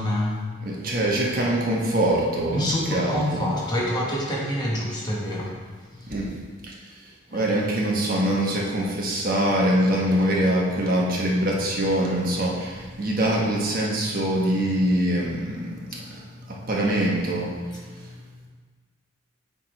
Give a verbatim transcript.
Cioè cerca un conforto. Un super conforto, hai trovato il termine giusto, è vero. Mm. Magari anche, non so, andandosi a confessare, andando magari a quella celebrazione, non so, gli dà quel senso di um, appagamento.